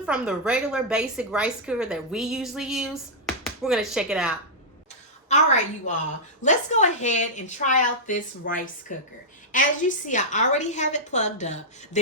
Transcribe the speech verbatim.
from the regular basic rice cooker that we usually use. We're gonna check it out. All right, you all, let's go ahead and try out this rice cooker. As you see, I already have it plugged up.